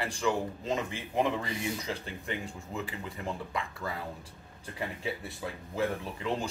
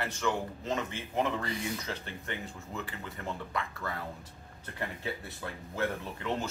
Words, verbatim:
And so one of the one of the really interesting things was working with him on the background to kind of get this like weathered look. It almost